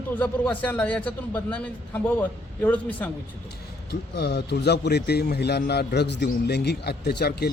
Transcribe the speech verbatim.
तुळजापूरवासियांना याच्यातून बदनामी थांबवावं एवढंच मी सांगू इच्छितो. तुळजापूर येथे महिलांना ड्रग्ज देऊन लैंगिक अत्याचार केले